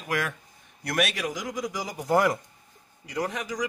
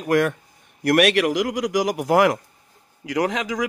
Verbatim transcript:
where you may get a little bit of buildup of vinyl. You don't have to rip